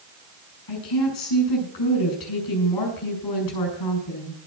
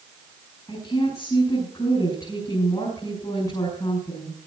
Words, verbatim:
I can't see the good of taking more people into our company.